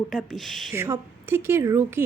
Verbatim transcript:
গোটা বিশ্বে সব থেকে রোগী